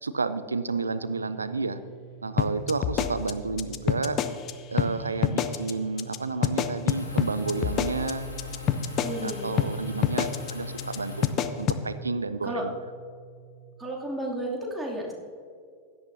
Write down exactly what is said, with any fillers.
suka bikin cemilan-cemilan tadi ya. Nah kalau itu aku suka bantu juga uh, kayak bikin apa namanya tadi kembang goyangnya hmm. atau gimana kadang suka bantu untuk packing dan Kalau goreng. kalau kembang goyang itu kayak